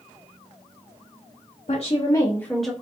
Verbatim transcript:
But she remained from